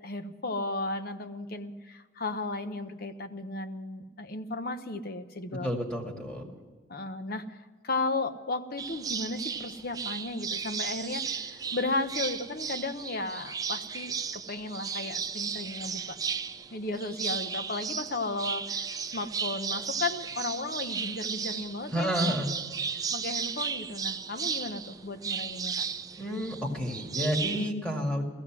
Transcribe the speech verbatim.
handphone atau mungkin hal-hal lain yang berkaitan dengan, eee, informasi gitu ya, bisa dibilang Betul kayak betul gitu. betul. Heeh, nah kalau waktu itu gimana sih persiapannya gitu sampai akhirnya berhasil itu kan kadang ya pasti kepengenlah kayak sering-sering ngebuka media sosial gitu, apalagi pas awal-awal smartphone masuk kan orang-orang lagi gencar-gencarnya banget ya Heeh heeh. pakai handphone gitu. Nah kamu gimana tuh buat ngerayainnya, Kak? Mmm, oke. Jadi kalau